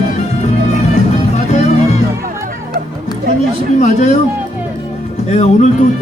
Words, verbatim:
맞아요? 천이십이 맞아요? 예, 오늘 또